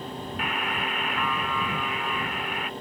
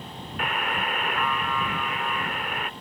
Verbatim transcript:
(no speech)